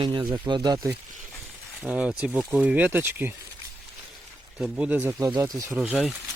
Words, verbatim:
Закладати ці бокові веточки, то буде закладатись врожай